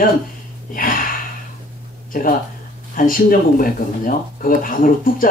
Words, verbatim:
이야, 제가 한 십 년 공부했거든요. 그거 반으로 뚝 짜.